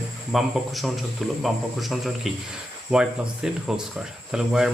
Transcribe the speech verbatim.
বামপক্ষ সমান সূত্র হলো বামপক্ষ সমান কি Y plus Z whole square. তাহলে ওয়াই